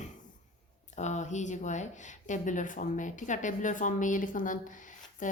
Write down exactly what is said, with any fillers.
ही जेको आहे tabular form में, ठीकु आहे। टेबुलर फॉर्म में ये लिखंदा आहिनि त